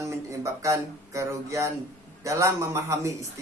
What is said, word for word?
menyebabkan kerugian dalam memahami istilah